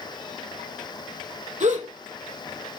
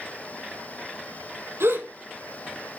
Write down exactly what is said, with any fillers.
(no speech)